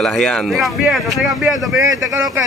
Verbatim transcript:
Sigan viendo, sigan viendo, mi gente, que lo que